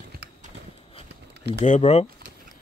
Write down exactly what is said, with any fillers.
You good, bro?